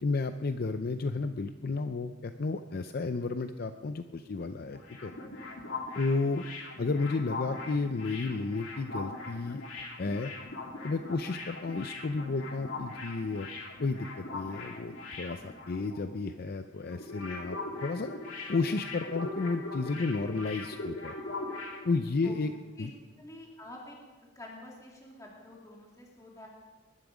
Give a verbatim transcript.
कि मैं अपने घर में जो है ना बिल्कुल ना वो कहते हैं ना वो ऐसा एनवायरनमेंट चाहता हूँ जो खुशी वाला है, ठीक है? तो अगर मुझे लगा कि ये मेरी मम्मी की गलती है, तो मैं कोशिश करता हूँ इसको भी बोलता हूँ कि जी अ, कोई दिक्कत नहीं है, वो थोड़ा-सा एज अभी है तो ऐसे में आप थोड़ा-सा कोशिश करता हूँ कि वो चीज़ें जो नॉर्मलाइज़ हो जाए। तो ये तो एक बेसिकली आप एक कन्वर्सेशन करते हो दोनों से सो दैट